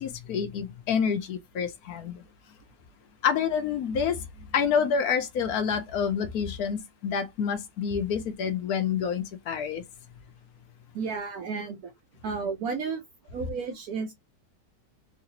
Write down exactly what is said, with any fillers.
his creative energy firsthand. Other than this, I know there are still a lot of locations that must be visited when going to Paris. Yeah, and uh, one of which is